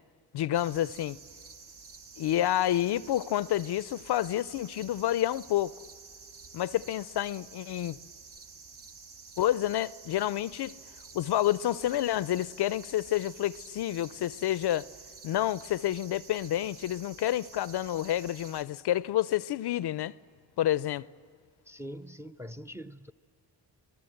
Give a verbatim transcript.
digamos assim. E aí, por conta disso, fazia sentido variar um pouco. Mas você pensar em, em coisa, né? Geralmente os valores são semelhantes. Eles querem que você seja flexível, que você seja não, que você seja independente. Eles não querem ficar dando regra demais. Eles querem que você se vire, né? Por exemplo. Sim, sim, faz sentido.